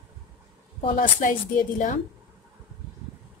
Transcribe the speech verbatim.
কলা স্লাইস দিয়ে দিলাম।